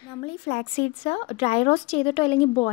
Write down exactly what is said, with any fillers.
നമ്മൾ ഈ flax seeds dry roast ചെയ്തിട്ടോ അല്ലെങ്കിൽ ബോയിൽ